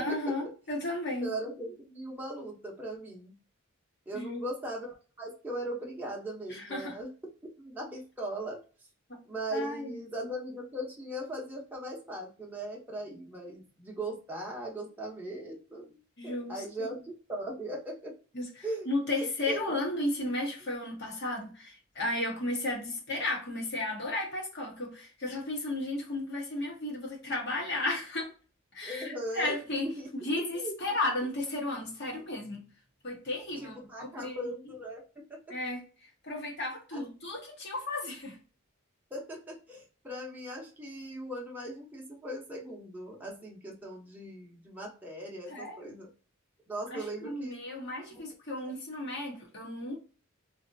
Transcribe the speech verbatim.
Aham, eu Então também. era sempre uma luta pra mim. Eu não Sim. gostava, mas que eu era obrigada mesmo, né, na escola. Ai, Mas as amigas que eu tinha fazia ficar mais fácil, né, pra ir. Mas de gostar, gostar mesmo, aí já é justo. outra história. Justo. No terceiro ano do ensino médio, que foi o ano passado, aí eu comecei a desesperar, comecei a adorar ir pra escola, que eu já tava pensando, gente, como que vai ser minha vida? Eu vou ter que trabalhar. Aí eu Aham, fiquei sim. desesperada no terceiro ano, sério mesmo. Foi Tipo, terrível. tá Eu queria, acabando, né? é, aproveitava tudo, tudo que tinha eu fazia. Para mim, acho que o ano mais difícil foi o segundo, assim, questão de, de matéria, essas Sério? coisas. Nossa, eu Acho que o lembro que. meu mais difícil, porque o ensino médio, eu não